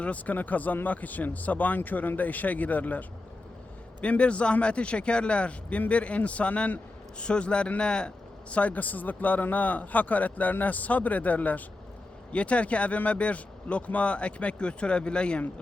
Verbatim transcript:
rızkını kazanmak için sabahın köründe işe giderler. Bin bir zahmeti çekerler. Bin bir insanın sözlerine, saygısızlıklarına, hakaretlerine sabrederler. Yeter ki evime bir lokma ekmek götürebileyim.